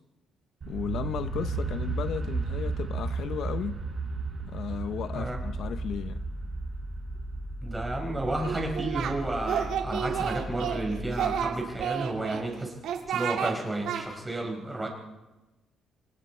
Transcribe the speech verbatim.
ولما القصة كانت بدأت ان هي تبقى حلوة قوي، آه وقفت آه. مش عارف ليه يعني. ده يا عم واحد حاجة فيه اللي هو على عكس حاجات مارفل اللي فيها حبة خيال، هو يعني تحس إن هو واقعي شوية. الشخصية الرئيسية